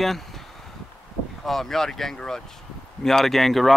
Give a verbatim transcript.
Again? Uh, Miata Gang Garage. Miata Gang Garage.